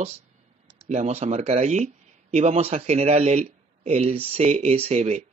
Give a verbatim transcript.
Le vamos a marcar allí y vamos a generar el, el C S V.